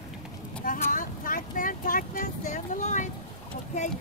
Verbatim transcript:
Uh-huh. Tackman, tackman, stay on the line. Okay.